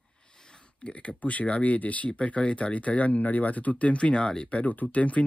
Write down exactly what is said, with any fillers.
Cappucci avete, sì, per carità, gli italiani sono arrivati tutte in finale, però tutte in finale.